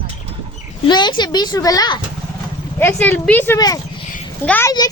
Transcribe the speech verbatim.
लो एक से बीस रुपए ला, एक से बीस रुपए गाइस।